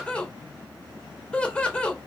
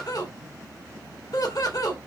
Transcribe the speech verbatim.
(no speech)